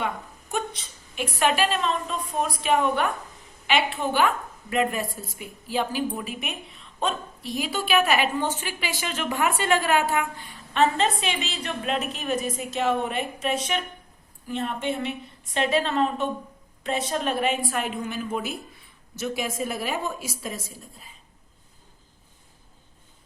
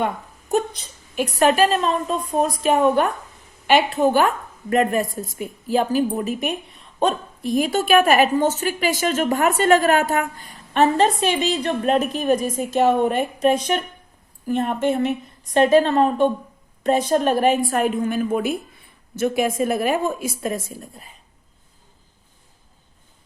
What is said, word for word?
कुछ एक certain amount of force क्या होगा, एक्ट होगा ब्लड वेसल्स पे या अपनी बॉडी पे। और ये तो क्या था, एटमॉस्फेरिक प्रेशर जो बाहर से लग रहा था, अंदर से भी जो ब्लड की वजह से क्या हो रहा है, प्रेशर, यहाँ पे हमें सर्टेन अमाउंट ऑफ प्रेशर लग रहा है इनसाइड ह्यूमन बॉडी, जो कैसे लग रहा है, वो इस तरह से लग रहा है।